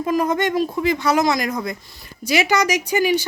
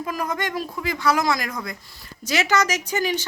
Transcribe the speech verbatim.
সম্পন্ন হবে এবং খুবই ভালো মানের হবে। যেটা দেখছেন